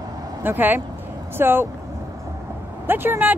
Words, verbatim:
Okay? So let your imagination